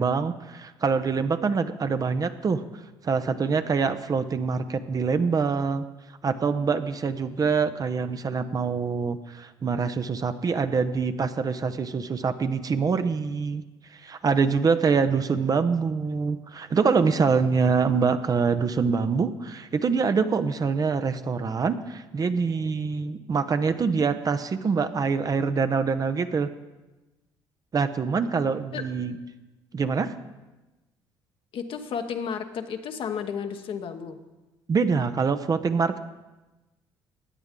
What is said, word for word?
Lembang. Kalau di Lembang kan ada banyak tuh, salah satunya kayak floating market di Lembang, atau Mbak bisa juga kayak misalnya mau merah susu sapi ada di pasteurisasi susu sapi di Cimory, ada juga kayak Dusun Bambu. Itu kalau misalnya Mbak ke Dusun Bambu, itu dia ada kok misalnya restoran, dia di makannya itu di atas itu Mbak, air-air danau-danau gitu. Nah cuman kalau di gimana? Itu floating market itu sama dengan Dusun Bambu? Beda, kalau floating market